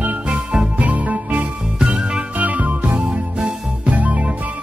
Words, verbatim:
(no speech)